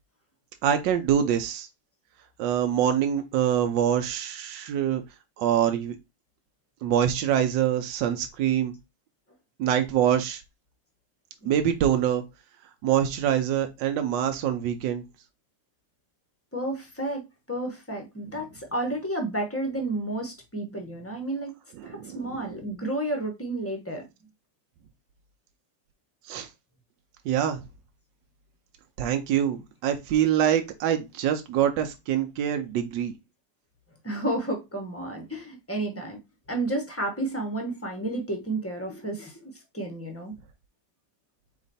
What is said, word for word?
I can do this. Uh, morning uh, wash uh, or y- moisturizer, sunscreen, night wash, maybe toner, moisturizer, and a mask on weekends. Perfect, perfect. That's already a better than most people, you know. I mean, like, start small, grow your routine later. Yeah, thank you. I feel like I just got a skincare degree. Oh, come on. Anytime. I'm just happy someone finally taking care of his skin, you know.